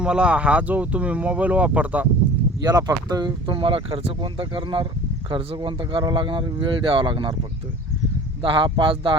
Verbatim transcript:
मला हा जो तुम्ही मोबाईल वापरता याला फक्त तुम्हाला खर्च कोणता करणार खर्च कोणता करावा लागणार वेळ द्यावा लागणार फक्त दहा पाच दहा